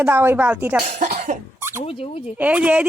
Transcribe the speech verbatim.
দাও ওই বালতিটা এই যে